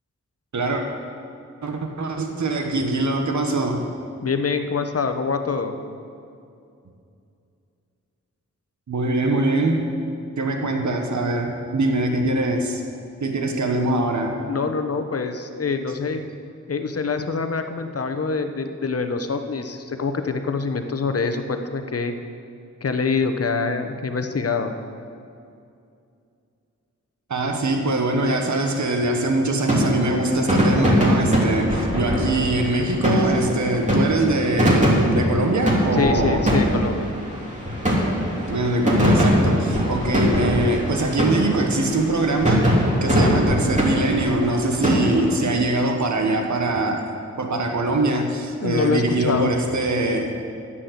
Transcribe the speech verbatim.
Claro, no estoy aquí, ¿qué lo que pasó? Bien, bien, ¿cómo has estado? ¿Cómo va todo? Muy bien, muy bien. ¿Qué me cuentas? A ver, dime de qué quieres, qué quieres que hablemos ahora. No, no, no, pues eh, no sé. Eh, usted la vez pasada me ha comentado algo de, de, de lo de los ovnis. Usted como que tiene conocimiento sobre eso. Cuéntame qué, qué ha leído, qué ha, qué ha investigado. Ah, sí, pues bueno, ya sabes que desde hace muchos años a mí me gusta este tema, ¿no? Este, yo aquí en México, este, ¿tú eres de, de Colombia Sí, sí, sí, de o...? Colombia. Ah, de Colombia, exacto. Ok, eh, pues aquí en México existe un programa que se llama Tercer Milenio, no sé si, si ha llegado para allá, para, pues para Colombia, No eh, lo he dirigido por escuchado. este